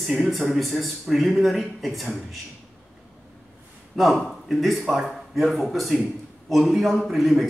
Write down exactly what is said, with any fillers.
Civil Services Preliminary Examination. Now, in this part, we are focusing only on prelim exam.